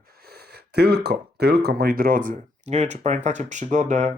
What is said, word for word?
Tylko, tylko, moi drodzy, nie wiem, czy pamiętacie przygodę